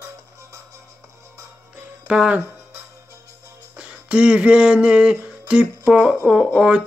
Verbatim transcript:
pan. Ti vieni tipo o, o